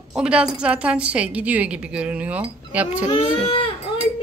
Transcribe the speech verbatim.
O birazcık zaten şey gidiyor gibi görünüyor. Yapacak bir şey.